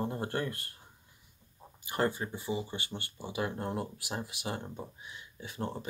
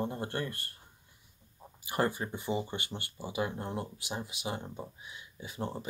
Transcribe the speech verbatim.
Another juice. Hopefully before Christmas, but I don't know, I'm not saying for certain, but if not, it'll be